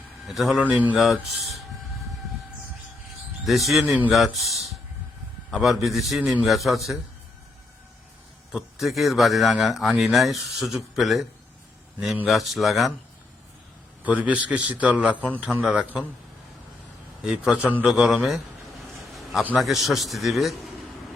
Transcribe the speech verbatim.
এটা হলো নিম গাছ, দেশীয় নিম গাছ, আবার বিদেশি নিম গাছও আছে। প্রত্যেকের বাড়ির আঙিনায় সুযোগ পেলে নিম গাছ লাগান, পরিবেশকে শীতল রাখুন, ঠান্ডা রাখুন। এই প্রচণ্ড গরমে আপনাকে স্বস্তি দিবে।